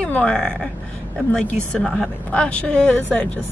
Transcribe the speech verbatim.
anymore. I'm like used to not having lashes. I just